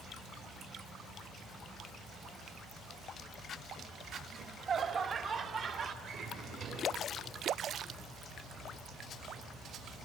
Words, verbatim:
(no speech)